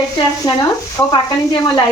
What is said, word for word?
చేస్తున్నాను. ఓ పక్క నుంచి ఏమో లైవ్